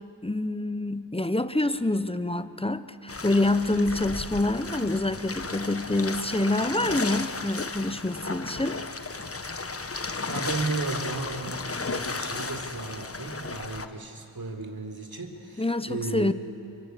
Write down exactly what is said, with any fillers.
Imm, ya, yapıyorsunuzdur muhakkak. Böyle yaptığınız çalışmalar var mı? Özellikle dikkat ettiğiniz şeyler var mı, eee, konuşması için? Ya, benim evet, daha fazla, eee, teşhis koyabilmeniz için. Ya, çok sevin Eee